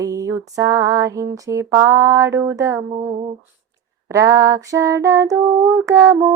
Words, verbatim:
ఉత్సాహించి పాడుదము. రక్షణ దుర్గము